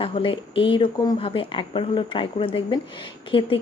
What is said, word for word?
তাহলে এই রকমভাবে একবার হলো ট্রাই করে দেখবেন, খেতে